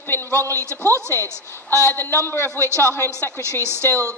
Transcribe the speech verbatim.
been wrongly deported, uh, the number of which our Home Secretary still